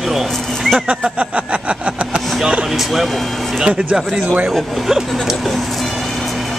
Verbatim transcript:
Japanese huevo. Japanese huevo.